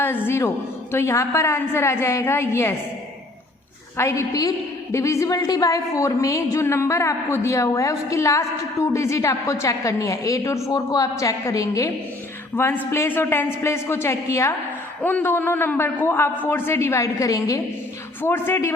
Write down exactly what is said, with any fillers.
Zero, तो यहाँ पर आंसर आ जाएगा yes. I repeat, divisibility by four में जो नंबर आपको दिया हुआ है उसकी लास्ट टू डिजिट आपको चेक करनी है। एट और फोर को आप चेक करेंगे, वंस प्लेस और टेंस प्लेस को चेक किया, उन दोनों नंबर को आप फोर से डिवाइड करेंगे। फोर से